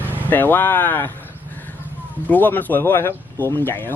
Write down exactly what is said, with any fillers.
แต่ว่ารู้ว่ามันสวยเพราะว่าครับตัวมันใหญ่